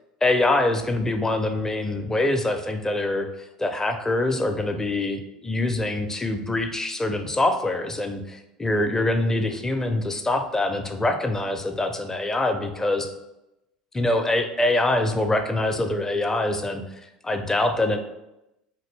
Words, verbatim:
A I is going to be one of the main ways I think that are that hackers are going to be using to breach certain softwares, and you're you're going to need a human to stop that and to recognize that that's an A I because you know A- AIs will recognize other A Is, and I doubt that an